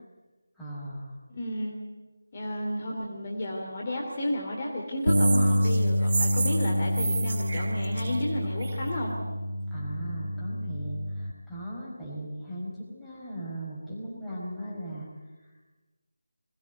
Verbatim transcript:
Ờ. Ừm, ờ, thôi mình bây giờ hỏi đáp xíu nè, hỏi đáp về kiến thức tổng hợp đi, rồi bạn có biết là tại sao Việt Nam mình chọn ngày hai tháng chín là ngày Quốc khánh hông? À, có ngày có, tại vì ngày hai tháng chín á, ờ, một chín bốn lăm á là